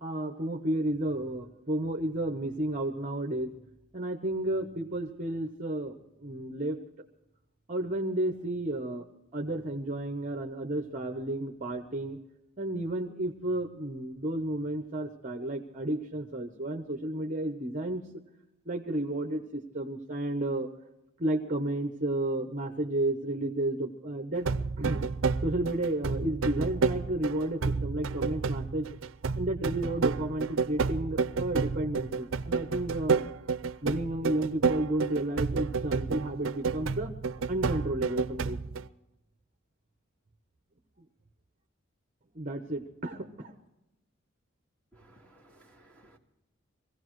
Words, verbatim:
uh, FOMO fear is a uh, FOMO is a missing out nowadays, and I think uh, people feels uh, mm, left out when they see uh, others enjoying or and others traveling, partying, and even if uh, mm, those moments are stuck, like addictions also. And social media is designed like rewarded systems and uh, like comments, uh, messages, releases. Uh, that social media uh, is designed like a rewarded system, like comments, message, and that release of dopamine to creating uh, dependencies. And I think uh, many young young people don't realize its until habit becomes uh, uncontrollable sometimes. That's it.